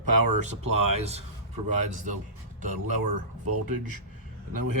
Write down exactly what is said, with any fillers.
power supplies provides the, the lower voltage. And then we